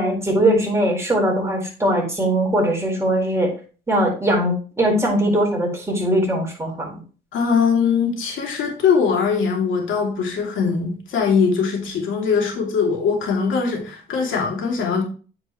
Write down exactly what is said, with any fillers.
几个月之内瘦到多少多少斤，或者是说是要养要降低多少的体脂率这种说法。嗯，其实对我而言，我倒不是很在意，就是体重这个数字，我我可能更是更想更想要。